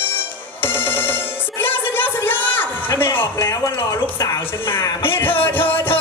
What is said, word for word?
สุดยอดสุดยอดสุดยอดฉันไม่ออกแล้วว่ารอลูกสาวฉันมานี่เธอเธอเธอ